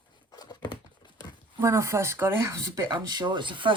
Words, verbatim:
when I first got it, I was a bit unsure. It's the first